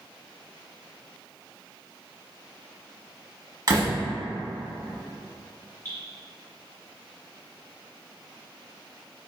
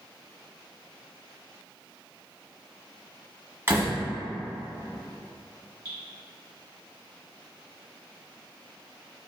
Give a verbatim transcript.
(no speech)